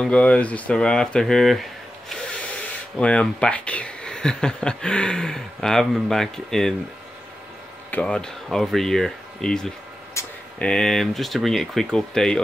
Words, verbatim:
Guys, it's the Rafter here. I am back. I haven't been back in God over a year easily. Um, just to bring you a quick update.